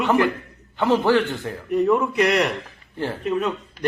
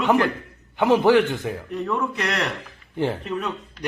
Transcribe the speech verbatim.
한번 한번 보여주세요. 예, 요렇게 예. 지금 요